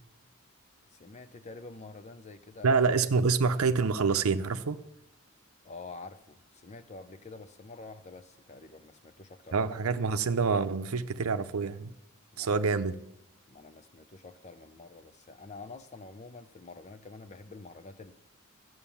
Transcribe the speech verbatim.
سمعت تقريبا مهرجان زي كده لا قبل لا، كده. اسمه اسمه حكاية المخلصين، عارفه؟ اه عارفه، سمعته قبل كده بس مرة واحدة بس تقريبا، ما سمعتوش اكتر اه، من حكاية مرة. المخلصين ده ما ما فيش كتير يعرفوه يعني، ما بس هو انا ما جامد. ما انا ما سمعتوش اكتر من مرة، بس انا انا اصلا عموما في المهرجانات كمان انا بحب المهرجانات